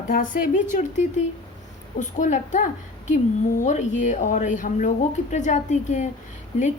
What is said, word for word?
गधा से भी चिढ़ती थी। उसको लगता कि मोर ये और हम लोगों की प्रजाति के हैं, लेकिन